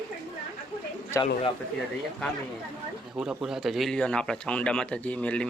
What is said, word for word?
ચાલો આપણે ત્યાં જઈએ કામે પૂરા પૂરા તો જોઈ લ્યો ને આપણા ચામુંડા માતાજી મેલી